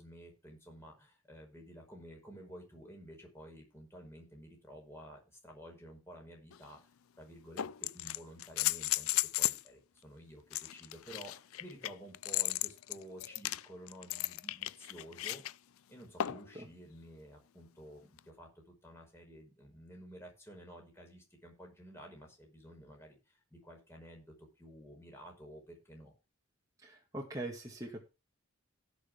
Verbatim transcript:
smetto, insomma, ehm, vedila come come vuoi tu. E invece poi puntualmente mi ritrovo a stravolgere un po' la mia vita, tra virgolette, "involontariamente", anche se poi, eh, sono io che decido, però mi ritrovo un po' in questo circolo, no, di di vizioso e non so come Certo. uscirne. E appunto ti ho fatto tutta una serie un'enumerazione, no, di casistiche un po' generali, ma se hai bisogno magari di qualche aneddoto più mirato, perché no. Okay, sì, sì, cap